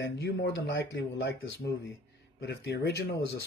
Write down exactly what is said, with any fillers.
then you more than likely will like this movie. But if the original is a